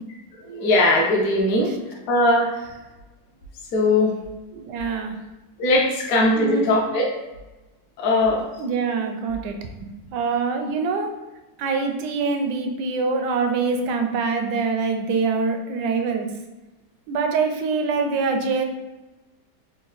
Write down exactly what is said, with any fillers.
Yeah, good evening. Uh, so, yeah, let's come to the Mm, topic. Uh, yeah, got it. Uh, you know, I T and B P O always compare the like they are rivals, but I feel like they are just